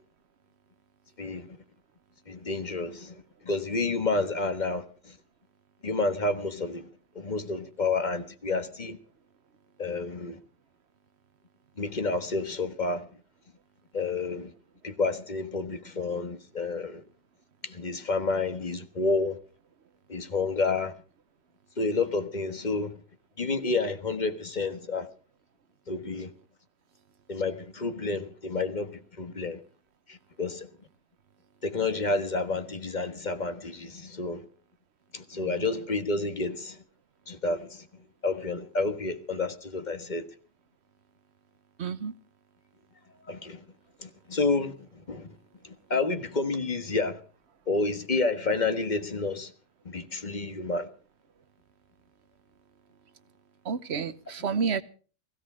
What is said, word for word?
It's been it's been dangerous because the way humans are now, humans have most of the most of the power, and we are still um making ourselves suffer. Um people are stealing public funds, um there's famine, there's war, there's hunger, so a lot of things. So giving A I hundred percent um will be, there might be problem, there might not be problem, because technology has its advantages and disadvantages. So so I just pray it doesn't get to that. I hope you I hope you understood what I said. Mm-hmm. Okay. So are we becoming lazier, or is A I finally letting us be truly human? Okay, for me, I